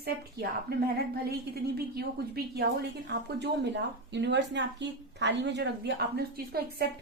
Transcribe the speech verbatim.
accept किया, आपने मेहनत भले ही कितनी भी की हो, कुछ भी किया हो, लेकिन आपको जो मिला, यूनिवर्स ने आपकी थाली में जो रख दिया, आपने उस चीज को एक्सेप्ट